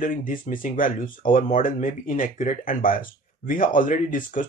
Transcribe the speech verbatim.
Considering these missing values, our model may be inaccurate and biased. We have already discussed